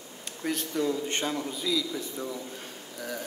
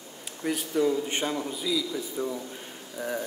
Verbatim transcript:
questo, diciamo così, questo, eh,